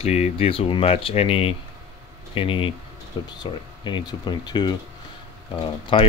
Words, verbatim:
basically this will match any any oops, sorry any two point two uh, tire.